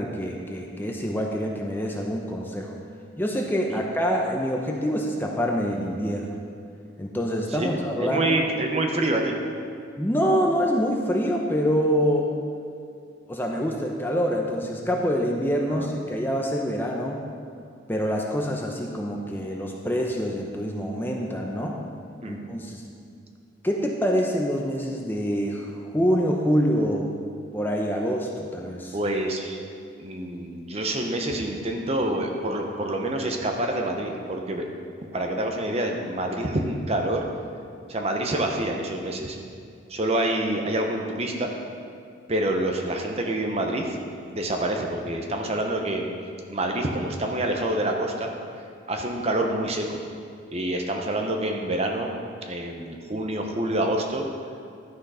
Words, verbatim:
que, que, que es igual, querían que me des algún consejo. Yo sé que acá mi objetivo es escaparme del invierno. Entonces estamos sí, hablando... Es muy, es muy frío aquí. No, no es muy frío, pero... O sea, me gusta el calor, entonces escapo del invierno, sé que allá va a ser verano, pero las cosas así como que los precios del turismo aumentan, ¿no? Entonces, ¿qué te parecen los meses de junio, julio, por ahí, agosto tal vez? Pues... Yo esos meses intento, por, por lo menos, escapar de Madrid, porque, para que te hagas una idea, Madrid hace un calor, o sea, Madrid se vacía en esos meses. Solo hay, hay algún turista, pero los, la gente que vive en Madrid desaparece, porque estamos hablando de que Madrid, como está muy alejado de la costa, hace un calor muy seco. Y estamos hablando que en verano, en junio, julio, agosto,